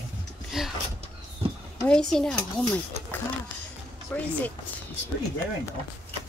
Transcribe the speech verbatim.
Where is he now? Oh my god. Where is it? It's pretty rare enough.